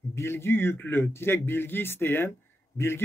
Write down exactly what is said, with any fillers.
bilgi yüklü, direkt bilgi isteyen, bilgi